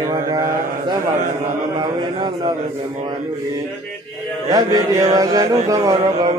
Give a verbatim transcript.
Wada Sabha Mama Wena Nadu Kemanu Yabi Deva Zanu Kawara